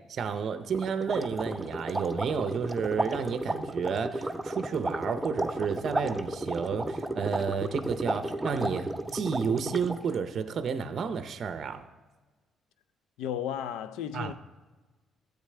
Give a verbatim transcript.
想今天问一问你啊，有没有就是让你感觉出去玩儿或者是在外旅行，呃，这个叫让你记忆犹新或者是特别难忘的事儿啊？有啊，最近啊，